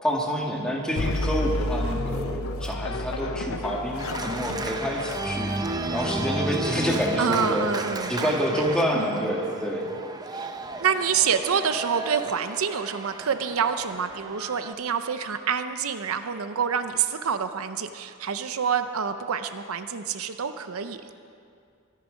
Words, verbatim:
放松一点。但是最近科五的话，那个小孩子他都去滑冰，可能我陪他一起去，然后时间就被就感觉所有的习惯都中断了，对对。那你写作的时候对环境有什么特定要求吗？比如说一定要非常安静，然后能够让你思考的环境，还是说呃不管什么环境其实都可以？